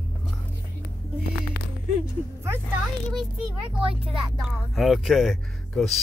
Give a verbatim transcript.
First doggy we see, we're going to that dog. Okay, go.